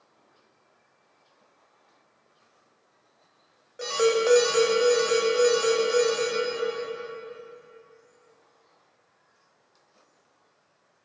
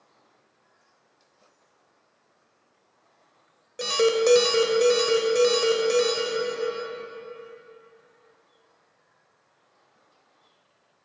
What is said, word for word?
(no speech)